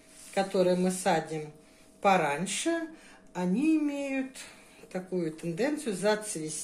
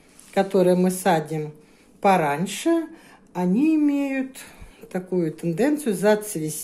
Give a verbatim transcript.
которые мы садим пораньше, они имеют такую тенденцию зацвести.